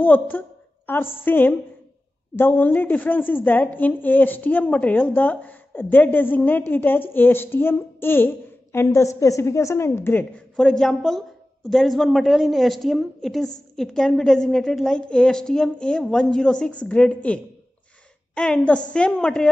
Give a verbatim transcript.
both are same. The only difference is that in A S T M material, the they designate it as A S T M A and the specification and grade. For example, there is one material in A S T M, it is it can be designated like A S T M A one oh six grade A, and the same material